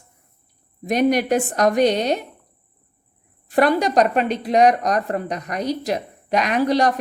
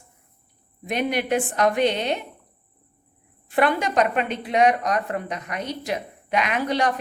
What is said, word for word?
when it is away from the perpendicular or from the height, the angle of